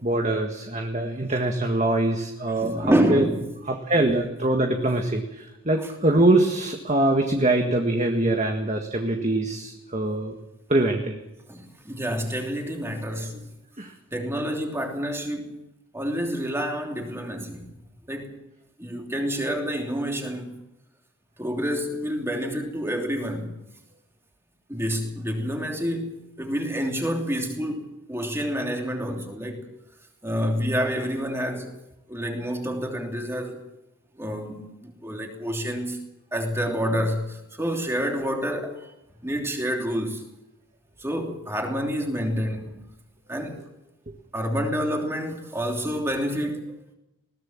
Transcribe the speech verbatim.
borders, and uh, international law is uh, upheld, upheld through the diplomacy. Like rules uh, which guide the behavior and the stability is uh, prevented. Yeah, stability matters. Technology partnership always rely on diplomacy. Like you can share the innovation, progress will benefit to everyone. This diplomacy will ensure peaceful ocean management also. Like uh, we have everyone has like most of the countries has uh, like oceans as their borders. So shared water needs shared rules. So harmony is maintained, and urban development also benefit